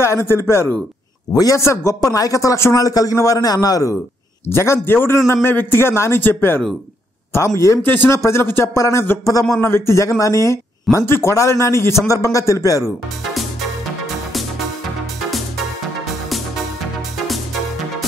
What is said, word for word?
ఆయన తెలిపారు. వైఎస్ఆర్ గొప్ప నాయకత్వ లక్షణాలు కలిగిన వారని అన్నారు. జగన్ దేవుడిని నమ్మే వ్యక్తిగా నాని చెప్పారు. తాము ఏం చేసినా ప్రజలకు చెప్పాలనే దృక్పథం ఉన్న వ్యక్తి జగన్ అని మంత్రి కొడాలి నాని ఈ సందర్భంగా తెలిపారు.